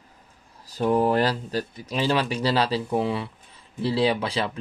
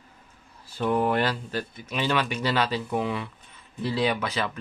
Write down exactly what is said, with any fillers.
So, ayan. Ngayon naman, tignan natin kung linear ba siya.